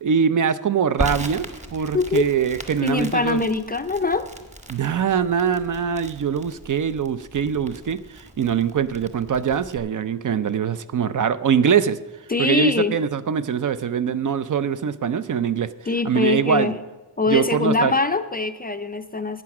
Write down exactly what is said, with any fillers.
Y me das como rabia porque genuinamente... ¿Y en Panamericana nada? Nada, nada, nada. Y yo lo busqué, y lo busqué, y lo busqué, y no lo encuentro. Y de pronto allá, si hay alguien que venda libros así como raro, o ingleses. Sí. Porque yo he visto que en estas convenciones a veces venden no solo libros en español, sino en inglés. Sí, a mí me da igual. Que... O de yo segunda mano puede que haya un stand así.